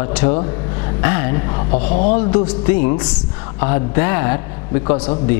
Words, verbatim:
water, and all those things are there because of this.